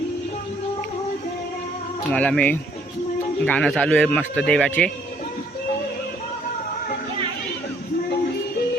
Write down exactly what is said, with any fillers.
तुम्हाला मी गाणं चालू आहे मस्त देवाचे.